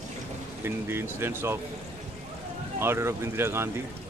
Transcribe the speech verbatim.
in the incidents of murder of Indira Gandhi.